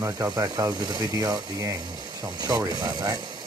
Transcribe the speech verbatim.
I go back over the video at the end, so I'm sorry about that.